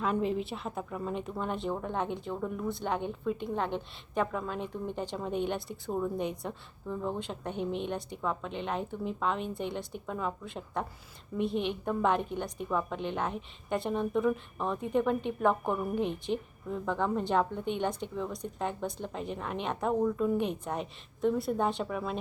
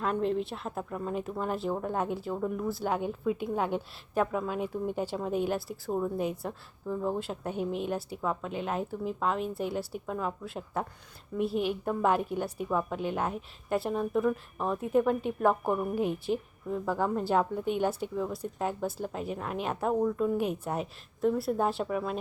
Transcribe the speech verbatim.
लहान बेबीच्या हाताप्रमाणे तुम्हाला जेवढं लागेल, जेवढं लूज लागेल, फिटिंग लागेल त्याप्रमाणे तुम्ही त्याच्यामध्ये इलास्टिक सोडून द्यायचं. तुम्ही बघू शकता हे मी इलास्टिक वापरलेलं आहे. तुम्ही पाव इंच इलास्टिक पण वापरू शकता. मी हे एकदम बारीक इलास्टिक वापरलेलं आहे. त्याच्यानंतरून तिथे पण टिप लॉक करून घ्यायची. तुम्ही बघा म्हणजे आपलं ते इलास्टिक व्यवस्थित पॅक बसलं पाहिजे. आणि आता उलटून घ्यायचं आहे. तुम्ही सुद्धा अशाप्रमाणे